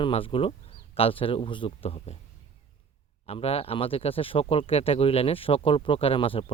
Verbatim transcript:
মাছগুলো কালচারে উপযুক্ত হবে। আমরা আমাদের কাছে সকল ক্যাটাগরি লাইনের সকল প্রকারের মাছের